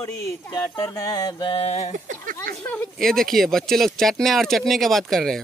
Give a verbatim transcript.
ये देखिए बच्चे लोग चटने और चटने की बात कर रहे हैं।